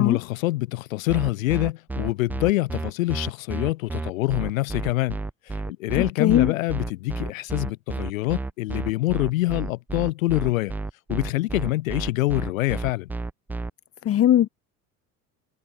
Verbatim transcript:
ملخصات بتختصرها زيادة وبتضيع تفاصيل الشخصيات وتطورهم النفسي كمان. القراية الكاملة أوكي. بقى بتديكي إحساس بالتغيرات اللي بيمر بيها الأبطال طول الرواية، وبتخليكي كمان تعيشي جو الرواية فعلا. فهمت.